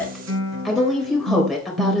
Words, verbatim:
I believe you hope it about